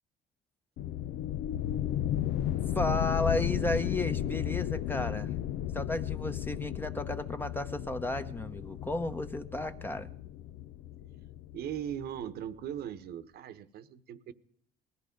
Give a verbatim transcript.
Fala, Isaías, beleza, cara? Saudade de você. Vim aqui na tua casa pra matar essa saudade, meu amigo. Como você tá, cara? E aí, irmão, tranquilo, Ângelo? Cara, já faz um tempo que